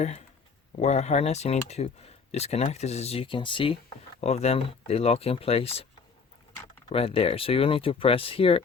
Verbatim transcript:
wire harness you need to disconnect. As you can see, all of them, they lock in place right there. So you need to press here